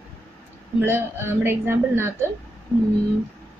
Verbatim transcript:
നമ്മൾ നമ്മുടെ എക്സാമ്പിളിനകത്ത്